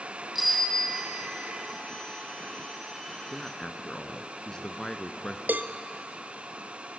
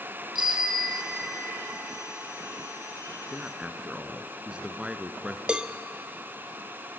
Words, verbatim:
That, after all, is the vital question.